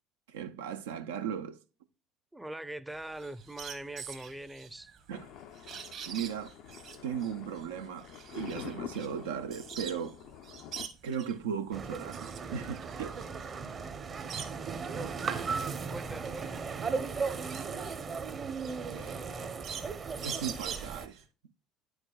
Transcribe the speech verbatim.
¿Qué pasa, Carlos? Hola, ¿qué tal? Madre mía, ¿cómo vienes? Mira, tengo un problema y ya es demasiado tarde, pero creo que puedo controlarlo. Cuéntame. Estoy fatal.